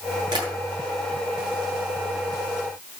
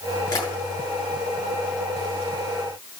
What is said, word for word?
(no speech)